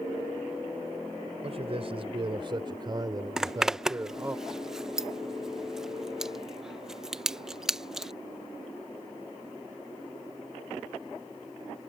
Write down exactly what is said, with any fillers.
Much of this is being of such a kind that it does not appear at all.